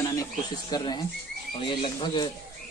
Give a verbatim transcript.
बनाने की कोशिश कर रहे हैं और ये लगभग